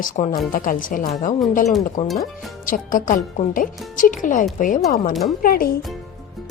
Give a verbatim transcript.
వేసుకోండి, అంతా కలిసేలాగా. ఉండలు ఉండకుండా చక్కగా కలుపుకుంటే చిటికలో అయిపోయే వామన్నం రెడీ.